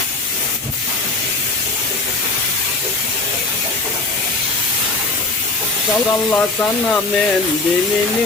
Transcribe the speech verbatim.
Sallasan hemen dilini